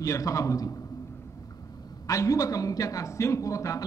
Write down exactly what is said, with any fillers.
yɛrɛ faga politique Ayuba ka mun kɛ ka sen kɔrɔta